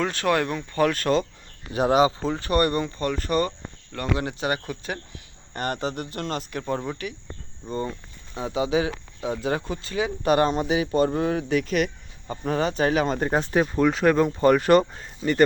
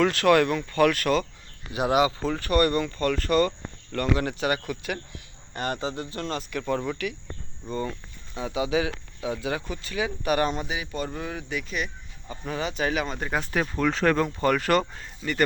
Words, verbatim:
ফুলসহ এবং ফলসহ যারা ফুলসহ এবং ফলসহ লঙ্ঘনের চারা খুঁজছেন তাদের জন্য আজকের পর্বটি। এবং তাদের যারা খুঁজছিলেন তারা আমাদের এই পর্ব দেখে আপনারা চাইলে আমাদের কাছ থেকে ফুলসহ এবং ফলসহ নিতে